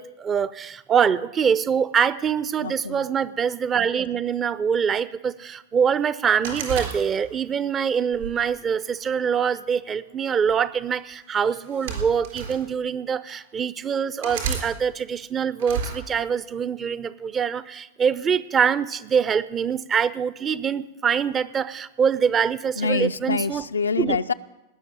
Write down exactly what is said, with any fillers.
uh, all. Okay, so I think so this was my best Diwali in, in my whole life, because all my family were there, even my in my uh, sister-in-laws, they helped me a lot in my household work, even during the rituals or the other traditional works which I was doing during the puja and all. Every time sh- they helped me, means I totally didn't find that the whole Diwali festival it Nice, went so nice, really smooth. nice.